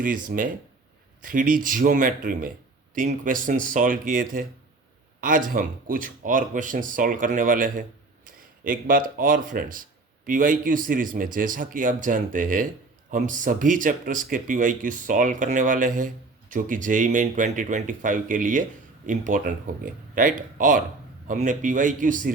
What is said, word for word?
Series में three D geometry में तीन क्वेश्चन सॉल्व किए थे। आज हम कुछ और क्वेश्चन सॉल्व करने वाले हैं। एक बात और friends, P Y Q series में जैसा कि आप जानते हैं हम सभी चैप्टर्स के पी वाई क्यू सॉल्व करने वाले हैं जो कि JEE main twenty twenty five के लिए इम्पोर्टेंट हो गए, राइट। और हमने पी वाई क्यू सीरीज